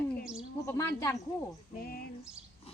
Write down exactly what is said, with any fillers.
งบประมาณจ้างคู่แม่น